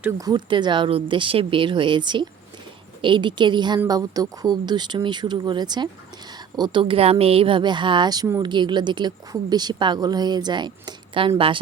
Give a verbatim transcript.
একটু ঘুরতে যাওয়ার উদ্দেশ্যে বের হয়েছি। এইদিকে রিহান বাবু তো খুব দুষ্টুমি শুরু করেছে। ও তো গ্রামে এইভাবে হাঁস মুরগি এগুলো দেখলে খুব বেশি পাগল হয়ে যায়, কারণ বাসা